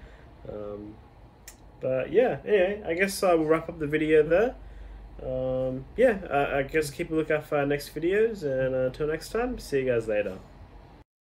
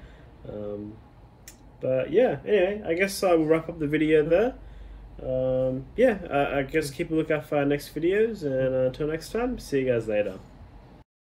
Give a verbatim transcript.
Um, but yeah, anyway, I guess I will wrap up the video there. Um, yeah, I, I guess keep a lookout for our next videos, and uh, until next time, see you guys later.